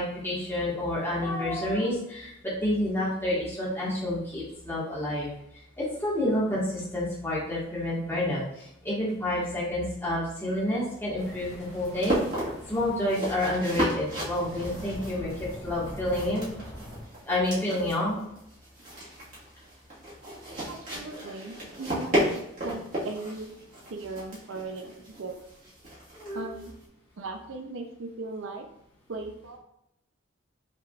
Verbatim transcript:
vacation or anniversaries, but daily laughter is what actually keeps love alive. It's the little consistent spark that prevents burnout. Even five seconds of silliness can improve the whole day. Small joys are underrated. Well, do you think humor keeps love feeling in? I mean, feeling young? And cigarettes for me get calm. Laughing makes me feel light, playful,